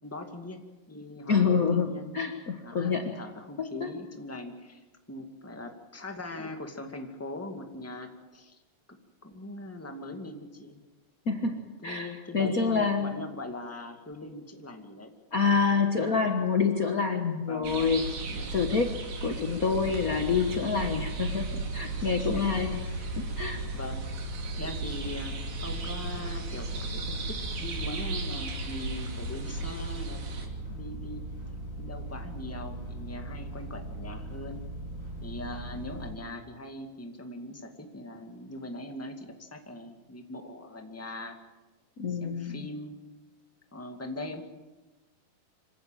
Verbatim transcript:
Có chứ biết, thì họ có thiên Ừ, nhiên, nó có công nhận. thở không khí trong lành, ừm, gọi là, thoát ra cuộc sống thành phố một nhà cũng cũng, ơ, làm mới mình ấy chị. Cái cái Nói chung đấy là bọn em gọi là healing chữa lành đấy. À, chữa lành, ồ, đi chữa lành, Vâng. rồi, sở thích của chúng tôi là đi chữa lành. Nghe cũng hay. Vâng, thế thì, à, ông có, kiểu, có cái sở thích đi quá là mình phải đến xa là đi đi đi đâu quá nhiều, thì nhà hay quanh quẩn ở nhà hơn. Thì, à, nếu ở nhà thì hay tìm cho mình những sở thích như là như vừa nãy em nói chị đọc sách này, đi bộ ở gần nhà, xem Ừm. phim. Ờ, gần đây